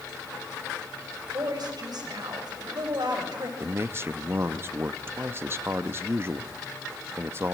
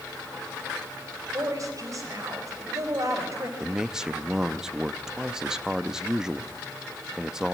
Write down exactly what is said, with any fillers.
It makes your lungs work twice as hard as usual, and it's all